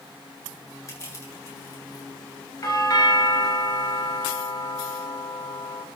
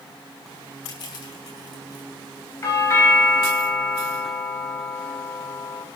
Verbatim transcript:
(no speech)